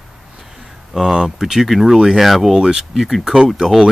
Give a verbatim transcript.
Uh, but you can really have all this, you can coat the whole